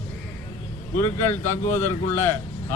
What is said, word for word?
குருக்கள் தங்குவதற்குள்ள